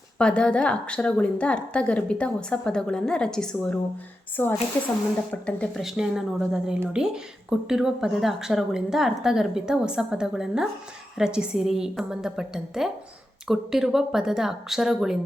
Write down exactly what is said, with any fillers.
ಪದದ ಅಕ್ಷರಗಳಿಂದ ಅರ್ಥಗರ್ಭಿತ ಹೊಸ ಪದಗಳನ್ನು ರಚಿಸುವರು. ಸೊ ಅದಕ್ಕೆ ಸಂಬಂಧಪಟ್ಟಂತೆ ಪ್ರಶ್ನೆಯನ್ನು ನೋಡೋದಾದರೆ ಇಲ್ಲಿ ನೋಡಿ, ಕೊಟ್ಟಿರುವ ಪದದ ಅಕ್ಷರಗಳಿಂದ ಅರ್ಥಗರ್ಭಿತ ಹೊಸ ಪದಗಳನ್ನು ರಚಿಸಿರಿ. ಸಂಬಂಧಪಟ್ಟಂತೆ ಕೊಟ್ಟಿರುವ ಪದದ ಅಕ್ಷರಗಳಿಂದ